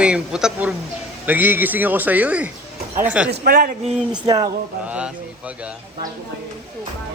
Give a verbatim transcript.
Yung puta, puro nagigising ako sa'yo eh. Alas tres pala, naglilinis na ako. Ah, sipag ah.